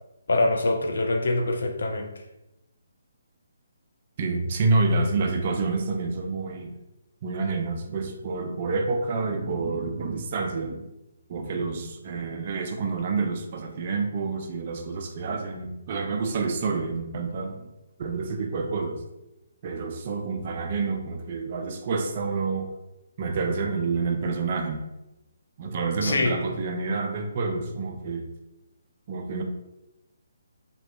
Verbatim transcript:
para nosotros, yo lo entiendo perfectamente. Sí, sí, no, y las, las situaciones también son muy, muy ajenas, pues por, por época y por, por distancia. Como que los, eh, eso cuando hablan de los pasatiempos y de las cosas que hacen, pues a mí me gusta la historia, me encanta aprender ese tipo de cosas, pero es todo como tan ajeno, como que a veces cuesta uno meterse en el, en el personaje, a través de la, de la Sí, cotidianidad del pueblo, es como que, como que no.